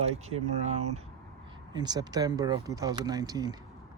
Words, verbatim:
I came around in September of two thousand nineteen.